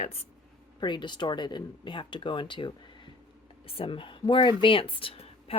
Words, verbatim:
It's pretty distorted, and we have to go into some more advanced